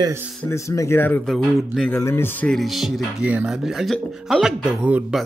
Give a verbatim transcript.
Yes, let's make it out of the hood, nigga. Let me say this shit again. I, I, just, I like the hood, but